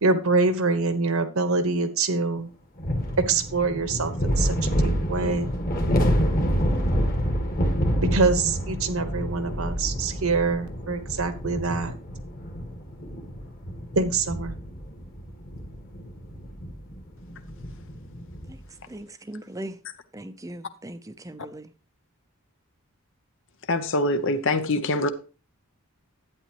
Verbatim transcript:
your bravery and your ability to explore yourself in such a deep way. Because each and every one of us is here for exactly that. Thanks, Summer. Thanks, thanks, Kimberly. Thank you. Thank you, Kimberly. Absolutely. Thank you, Kimberly.